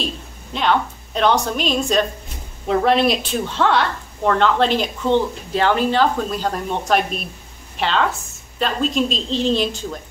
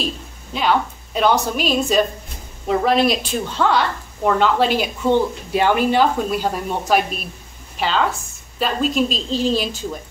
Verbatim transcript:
Now, it also means if we're running it too hot or not letting it cool down enough when we have a multi-bead pass, that we can be eating into it.